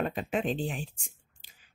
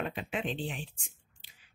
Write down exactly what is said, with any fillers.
Kozhukattai ready ஆயிடுச்சு.